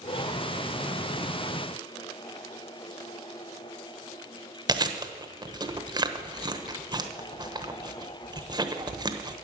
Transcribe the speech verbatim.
(no speech)